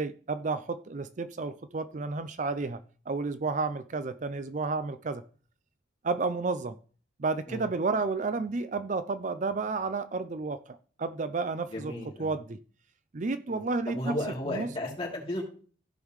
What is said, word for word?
ابدا احط الستبس او الخطوات اللي انا همشي عليها، اول اسبوع هعمل كذا، تاني اسبوع هعمل كذا، ابقى منظم. بعد كده إمم. بالورقه والقلم دي ابدا اطبق ده بقى على ارض الواقع، ابدا بقى انفذ جميل، آه. الخطوات دي. لقيت والله طب لقيت وهو نفسي في هو أنت النص أثناء تنفيذ